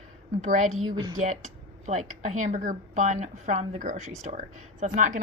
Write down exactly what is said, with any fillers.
bread you would get, like a hamburger bun from the grocery store. So it's not going